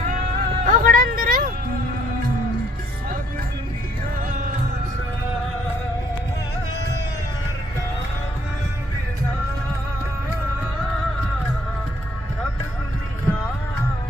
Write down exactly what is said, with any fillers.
ਉਹ ਖੜਾ ਅੰਦਰ